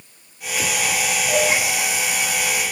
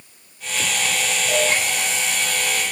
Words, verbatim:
(no speech)